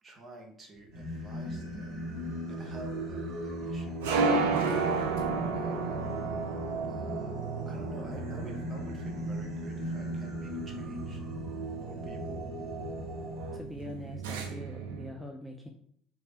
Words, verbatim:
trying to advise them and help them with their issues. Uh, I don't know, I, I, would, I would feel very good if I can make change for people. To be honest, I feel we are all making